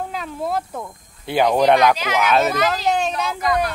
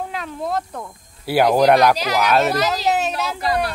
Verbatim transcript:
Una moto. Y ahora la cuadra.